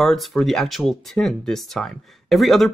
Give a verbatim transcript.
cards for the actual tin this time. Every other